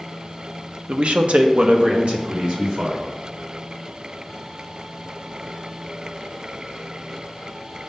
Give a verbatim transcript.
that we shall take whatever antiquities we find.